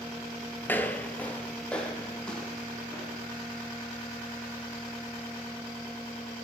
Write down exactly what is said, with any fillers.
(no speech)